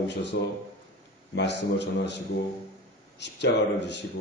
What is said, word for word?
오셔서 말씀을 전하시고 십자가를 지시고